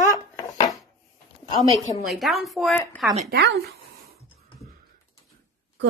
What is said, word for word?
I'll make him lay down for it. Comment down.